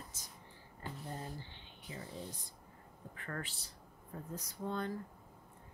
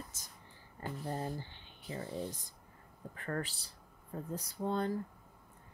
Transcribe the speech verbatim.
And then here is the purse for this one.